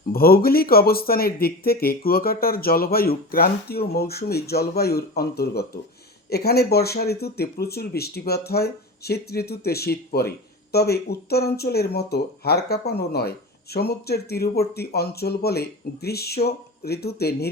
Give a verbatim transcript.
ভৌগোলিক অবস্থানের দিক থেকে কুয়াকাটার জলবায়ু ক্রান্তীয় মৌসুমী জলবায়ুর অন্তর্গত। এখানে বর্ষা ঋতুতে প্রচুর বৃষ্টিপাত হয়, শীত ঋতুতে শীত পড়ে। তবে উত্তরাঞ্চলের মতো হাড় কাঁপানো নয়। সমুদ্রের তীরবর্তী অঞ্চল বলে গ্রীষ্ম ঋতুতে